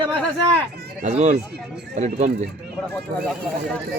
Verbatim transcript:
নাজমুল তাহলে একটু কম দে।